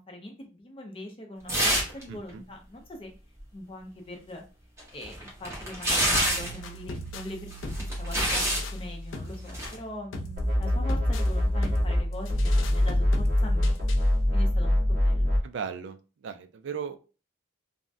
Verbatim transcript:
fare niente, il bimbo invece con una forza di volontà, non so se un po' anche per eh, il fatto che magari non le persone questa qualità meglio, non lo so, però la sua forza di volontà nel fare le cose mi ha dato forza a me, quindi è stato molto bello. Che bello, dai, davvero